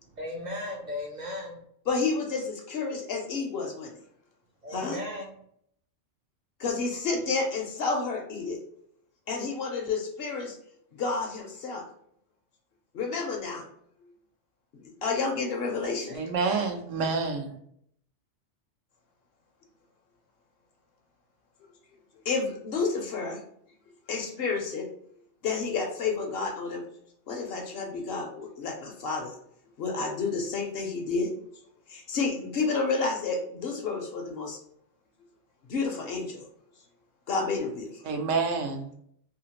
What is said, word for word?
Amen. Amen. But he was just as curious as Eve was with it. Amen. Because he sit there and saw her eat it. And he wanted to experience God himself. Remember now. Are y'all getting the revelation? Amen. Amen. If Lucifer experienced it, that he got favor of God on him, what if I try to be God like my father? Will I do the same thing he did? See, people don't realize that Lucifer was one of the most beautiful angels. God made him beautiful. Amen.